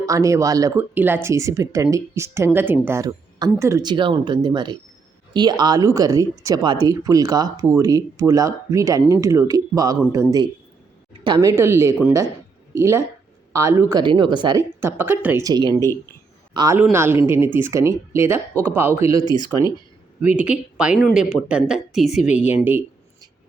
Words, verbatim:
అనే వాళ్లకు ఇలా చేసి పెట్టండి, ఇష్టంగా తింటారు. అంత రుచిగా ఉంటుంది. మరి ఈ ఆలూ కర్రీ చపాతీ, పుల్కా, పూరి, పులావ్ వీటన్నింటిలోకి బాగుంటుంది. టమాటోలు లేకుండా ఇలా ఆలూ కర్రీని ఒకసారి తప్పక ట్రై చేయండి. ఆలూ నాలుగింటిని తీసుకొని లేదా ఒక పావు కిలో తీసుకొని వీటికి పైనుండే పొట్టంతా తీసివేయండి.